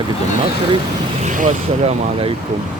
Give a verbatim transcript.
Wassalamu alaikum.